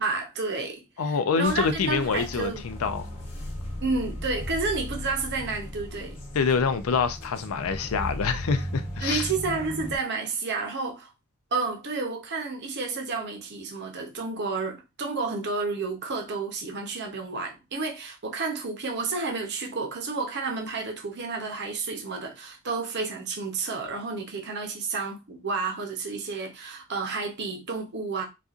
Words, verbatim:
啊，对。哦，然后那边这个地名我一直有听到。嗯，对，可是你不知道是在哪里，对不对？对对，但我不知道是它是马来西亚的。对，其实它就是在马来西亚，然后，嗯，对，我看一些社交媒体什么的，中国中国很多游客都喜欢去那边玩，因为我看图片，我是还没有去过，可是我看他们拍的图片，它的海水什么的都非常清澈，然后你可以看到一些珊瑚啊，或者是一些呃海底动物啊。